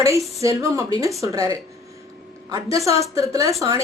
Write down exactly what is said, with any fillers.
செல்வம் அப்படின்னு சொல்றாரு. அர்த்த சாஸ்திரத்துல சாண